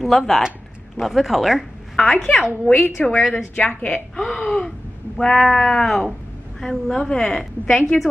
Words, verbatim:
Love that. Love the color. I can't wait to wear this jacket. Wow. I love it. Thank you to